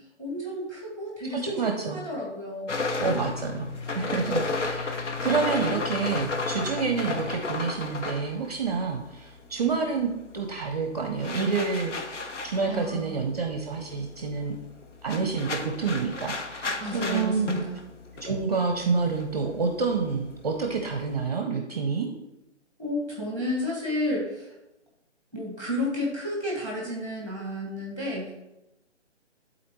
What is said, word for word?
소중하죠. 어 맞아요. 그러면 이렇게 주중에는 이렇게 보내시는데 혹시나 주말은 또 다를 거 아니에요. 일을 주말까지는 연장해서 하시지는 않으시는 게 보통이니까. 맞아요. 그러면 맞습니다. 주중과 주말은 또 어떤 어떻게 다르나요? 루틴이? 어 저는 사실 뭐 그렇게 크게 다르지는 않는데